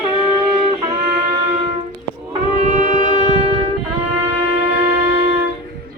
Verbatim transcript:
(no speech)